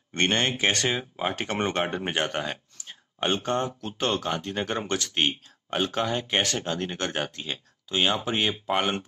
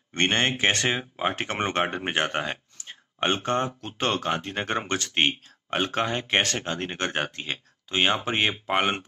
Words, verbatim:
विनय कैसे वाटिकमल गार्डन में जाता है? अलका कुत गांधीनगरम गच्छति। अलका है कैसे गांधीनगर जाती है? तो यहाँ पर ये पालन